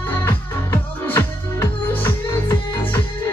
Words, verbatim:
(no speech)